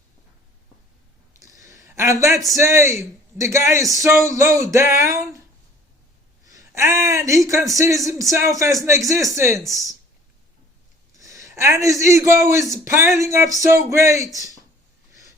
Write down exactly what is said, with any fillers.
And let's say the guy is so low down and he considers himself as an existence. And his ego is piling up so great.